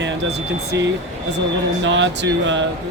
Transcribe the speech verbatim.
And as you can see, as a little nod to uh,